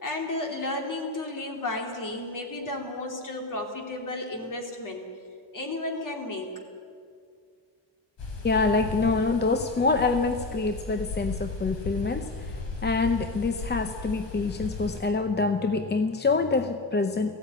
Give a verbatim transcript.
And uh, learning to live wisely may be the most uh, profitable investment anyone can make. Yeah, like no, no, those small elements creates by the sense of fulfillments, and this has to be patience was allowed them to be enjoy the present